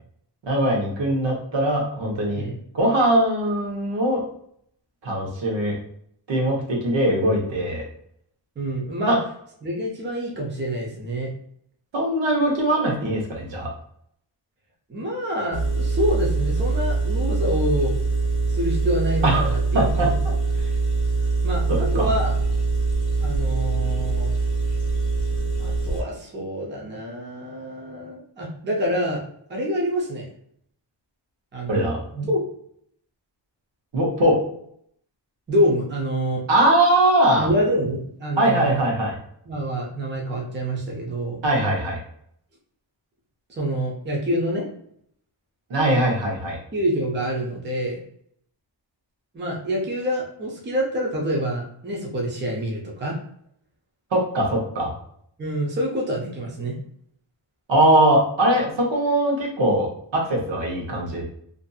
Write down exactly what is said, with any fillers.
名古屋に行くんだったら、本当にご飯を楽しむっていう目的で動いて、うん。まあ、まあ、それが一番いいかもしれないですね。そんな動き回らなくていいですかね、じゃあ。まあ、そうですね。そんな右往左往する必要はないのかなっていう感じです。まあ、あとは、あのー、あとはそうだなあ。だから、あれがありますね。あの、これだ。ドぼ、ぼ、ドーム、あのー、あ名古屋ドーム、ああはいはいのはいはい。ー、まあは名前変わっちゃいましたけど、はいはいはい。その野球のね、はいはいはいはい。球場があるので、まあ野球がお好きだったら、例えばね、そこで試合見るとか、そっかそっか。うん、そういうことはできますね。ああ、あれ、そこも結構アクセスはいい感じ。